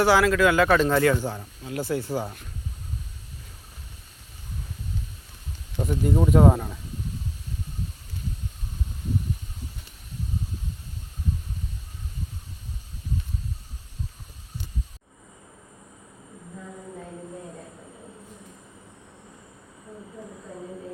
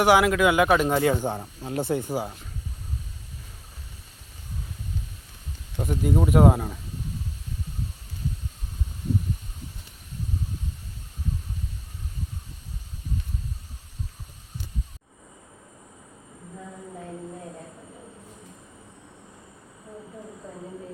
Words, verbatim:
സാധനം കിട്ടി. നല്ല കടുങ്കാലിയാണ് സാധനം, നല്ല സൈസ് സാധനം. പ്രസിദ്ധിക്ക് പിടിച്ച സാധനമാണ്.